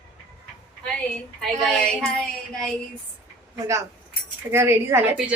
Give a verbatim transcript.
हाय hi guys hi guys बघा सगळ्या ready झाल्या.